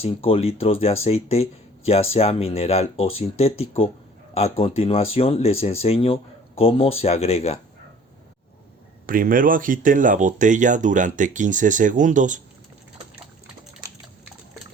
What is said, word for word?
cinco litros de aceite, ya sea mineral o sintético. A continuación les enseño cómo se agrega. Primero agiten la botella durante quince segundos.